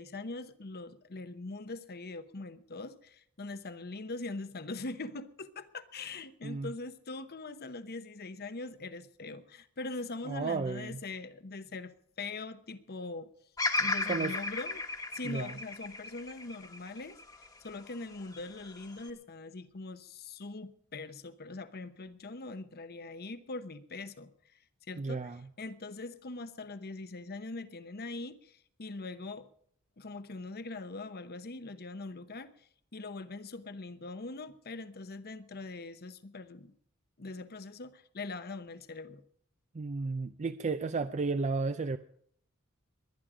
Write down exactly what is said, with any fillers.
seis años los, el mundo está dividido como en dos, donde están los lindos y donde están los feos. Mm. Entonces tú como hasta los dieciséis años eres feo, pero no estamos hablando de Ay, ser, de ser feo tipo con los... desalumbre, sino, o Ya. sea, son personas normales, solo que en el mundo de los lindos están así como súper, súper, o sea, por ejemplo, yo no entraría ahí por mi peso, ¿cierto? Ya. Entonces, como hasta los dieciséis años me tienen ahí y luego como que uno se gradúa o algo así, lo llevan a un lugar y lo vuelven súper lindo a uno, pero entonces dentro de ese súper, de ese proceso, le lavan a uno el cerebro. Mm, y que, o sea, pero y el lavado de cerebro.